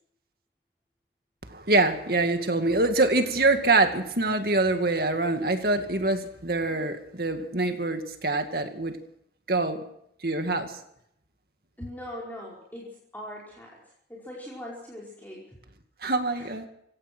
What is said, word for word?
Yeah, yeah, you told me. So it's your cat. It's not the other way around. I thought it was their the neighbor's cat that would go to your house. No, no, it's our cat. It's like she wants to escape. Oh my god.